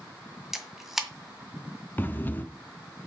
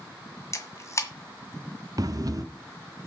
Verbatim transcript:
(no speech)